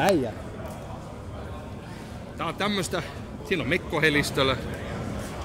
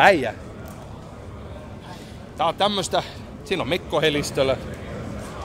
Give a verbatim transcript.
äijä. Tää on tämmöstä, siinä on Mikko Helistöllä.